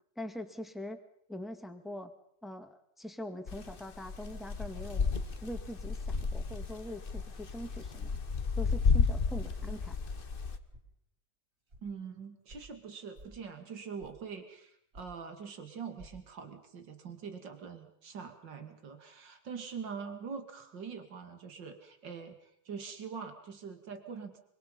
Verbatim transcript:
但是其实有没有想过，呃，其实我们从小到大都压根儿没有为自己想过，或者说为自己去争取什么，都是听着父母的安排。嗯，其实不是不这样，就是我会，呃，就首先我会先考虑自己的，从自己的角度上来那个，但是呢，如果可以的话呢，就是，诶，就是希望就是在过上